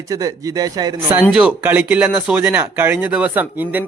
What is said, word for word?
ജിതേഷായിരുന്നു. സഞ്ജു കളിക്കില്ലെന്ന സൂചന കഴിഞ്ഞ ദിവസം ഇന്ത്യൻ